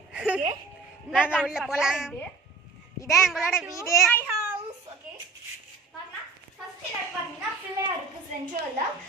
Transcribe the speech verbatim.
வாங்க உள்ள போலாம். இதான் எங்களோட வீடு. ஓகே பாருங்க ஃபர்ஸ்ட் என்ன பாத்தீங்கன்னா பிள்ளையார் இருக்கு சென்ட்ரல்ல.